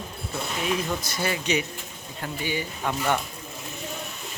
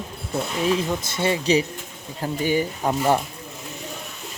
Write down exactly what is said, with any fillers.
তো এই হচ্ছে গেট, এখান দিয়ে আমরা